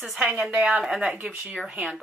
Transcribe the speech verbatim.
is hanging down, and that gives you your handle.